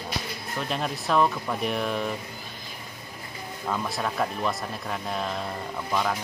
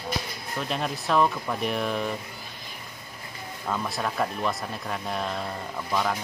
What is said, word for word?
So jangan risau kepada uh, masyarakat di luar sana kerana uh, barang